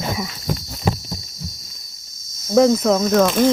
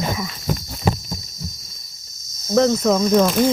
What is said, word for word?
เบิ่งสองดอกนี่